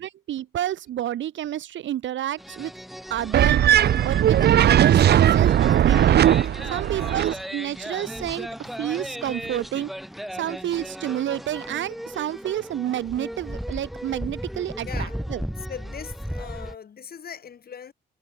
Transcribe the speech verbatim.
when people's body chemistry interacts with other or with other senses differently. Some people's natural scent feels comforting, some feel stimulating, and some feels magnetic, like magnetically Yeah. attractive. So this uh, this is the influence.